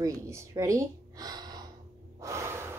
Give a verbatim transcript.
Breathe. Ready?